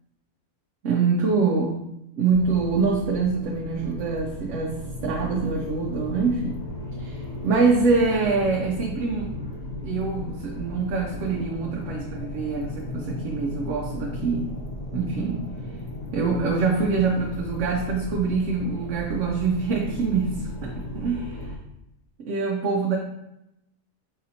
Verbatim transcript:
É muito, muito. O nosso trânsito também não ajuda, as, as estradas não ajudam, né? Enfim. Mas é, é sempre. Eu nunca escolheria um outro país para viver, a não ser que fosse aqui mesmo. Eu gosto daqui. Enfim. Eu, eu já fui viajar para outros lugares para descobrir que o lugar que eu gosto de viver é aqui mesmo. E o povo da